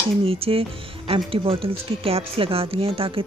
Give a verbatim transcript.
इसके नीचे empty bottles की कैप्स लगा दिए हैं ताकि